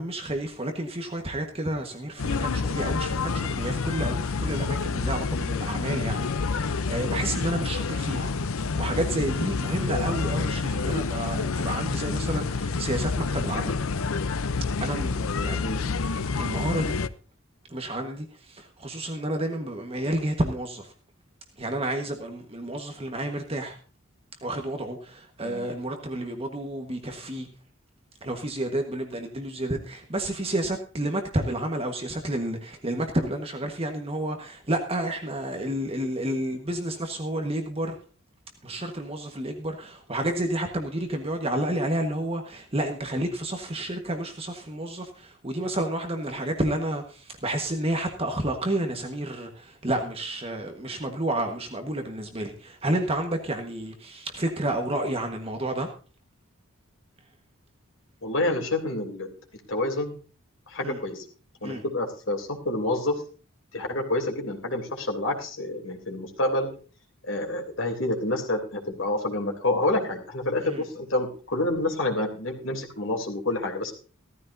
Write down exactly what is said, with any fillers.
مش خايف، ولكن في شويه حاجات كده يا سمير في المنشن دي او مش في المنشن دي، هي في كل او في كل الاماكن اللي لها علاقه بالاعمال يعني أه بحس ان انا مش شاطر فيها، وحاجات زي دي مهمه قوي قوي ان انا تبقى عندي زي مثلا سياسات مكتب العمل. انا يعني المهاره دي مش عندي، خصوصا ان انا دايما ببقى ميال جهه الموظف. يعني انا عايز ابقى الموظف اللي معايا مرتاح واخد وضعه، أه المرتب اللي بيقبضه بيكفيه، لو في زيادات بنبدا نديله زيادات، بس في سياسات لمكتب العمل او سياسات للمكتب اللي انا شغال فيه، يعني ان هو لا احنا البيزنس نفسه هو اللي يكبر، مش شرط الموظف اللي يكبر، وحاجات زي دي. حتى مديري كان بيقعد يعلق لي عليها اللي هو لا انت خليك في صف الشركه مش في صف الموظف. ودي مثلا واحده من الحاجات اللي انا بحس ان هي حتى اخلاقيا يا سمير لا مش مش مبلوعه مش مقبوله بالنسبه لي. هل انت عندك يعني فكره او راي عن الموضوع ده؟ والله انا شايف ان التوازن حاجه كويسه، وانك تبقى في صف الموظف دي حاجه كويسه جدا، حاجه مش وحشه، بالعكس يعني في المستقبل ده هيفيدك، الناس هتبقى واقفه جنبك. هقول لك حاجه، احنا في الاخر بص انت كلنا الناس هنبقى نمسك مناصب وكل حاجه، بس